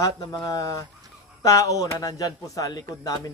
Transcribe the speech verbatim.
lahat ng mga tao na nandyan po sa likod namin